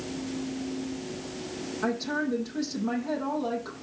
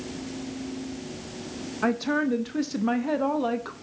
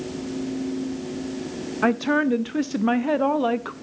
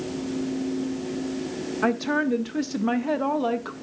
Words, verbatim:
I turned and twisted my head all like